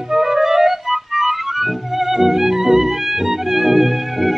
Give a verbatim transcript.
(no speech)